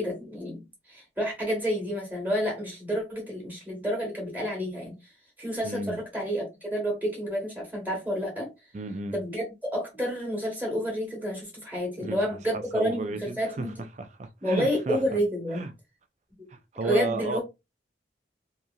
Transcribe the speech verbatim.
كده يعني اللي هو حاجات زي دي مثلا اللي هو لا مش لدرجه اللي مش للدرجه اللي كانت بيتقال عليها يعني. في مسلسل امم اتفرجت عليه قبل كده اللي هو بريكنج باد، مش عارفه انت عارفه ولا لا. ده امم بجد اكتر مسلسل اوفر ريتد انا شفته في حياتي، اللي هو مش بجد حاسه قراني اوفر ريتد. بمسلسلات كتير. والله اوفر ريتد بجد. بجد اللي هو هو